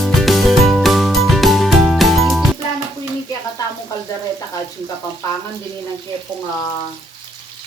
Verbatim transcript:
Itimpla na po ini kaya katamong kaldereta kahit yung kapampangan din ng chefong uh,